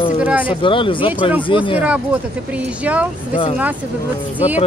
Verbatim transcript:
Собирали, Собирали за вечером проведение... после работы. Ты приезжал с восемнадцати да, до двадцати.